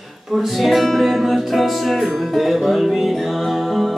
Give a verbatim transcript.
Por siempre nuestro héroes de Malvinas.